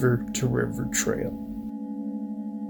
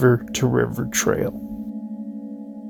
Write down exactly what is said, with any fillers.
river to river trail.